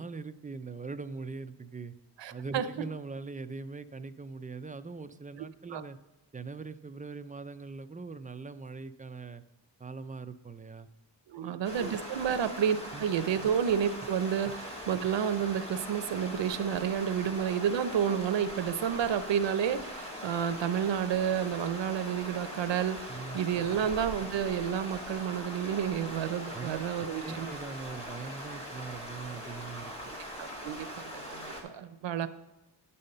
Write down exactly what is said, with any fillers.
நாள் இருக்கு இந்த வருடம் முடியறதுக்கு. அதுவரைக்கும் நம்மளால எதையுமே கணிக்க முடியாது. அதுவும் ஒரு சில நாட்கள் கண்டிப்பா. இந்த ஜனவரி, பிப்ரவரி மாதங்கள்ல கூட ஒரு நல்ல மழைக்கான காலமா இருக்கும் இல்லையா? அதாவது டிசம்பர் அப்படின்னா எதேதோ நினைவுக்கு வந்து முதல்லாம் வந்து இந்த கிறிஸ்மஸ் செலிப்ரேஷன், அரையாண்டு விடுமுறை இதுதான் தோணும். ஆனா இப்ப டிசம்பர் அப்படின்னாலே அ தமிழ்நாடு, அந்த வங்காள விரிகுடா, கடல் இது ம். எல்லாம் தான் வந்து எல்லா மக்கள் மனதிலயுமே வர வர்ற பயங்கர ஒரு விஷயம். குளிர்மைதாங்க. பயங்கர உஷ்ணம் எப்பவுமே அதிகமா இருக்கும். கண்டிப்பா, கண்டிப்பாங்க. கண்டிப்பா. ரொம்ப அழகா